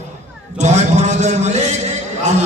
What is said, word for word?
জয় পরাজয় মালিক